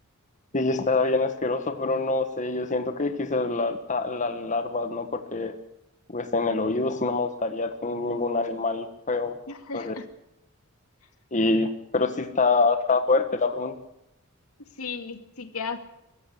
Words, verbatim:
Sí, estaba bien asqueroso, pero no sé, yo siento que quizás la, la- las larvas, ¿no? Porque pues en el oído sí no me gustaría tener ningún animal feo. Pues, y, pero sí está, está fuerte la pregunta. Sí, sí quedas.